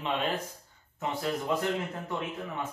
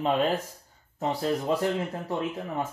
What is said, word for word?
Una vez, entonces voy a hacer el intento ahorita, nada más